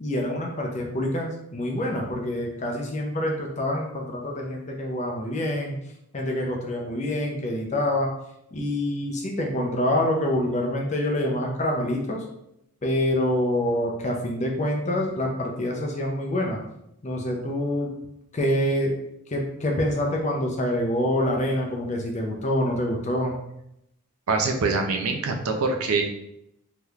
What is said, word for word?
Y eran unas partidas públicas muy buenas, porque casi siempre tú estabas en los contratos de gente que jugaba muy bien, gente que construía muy bien, que editaba, y sí, te encontraba lo que vulgarmente yo le llamaba caramelitos, pero que a fin de cuentas las partidas se hacían muy buenas. No sé tú qué, qué, qué pensaste cuando se agregó la arena, como que si te gustó o no te gustó. Parce, pues a mí me encantó porque